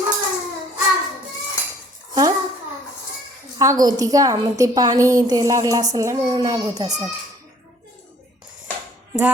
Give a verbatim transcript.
हां आग होती का? मग ते पाणी ते लागलं असेल ना म्हणून आग होत असेल.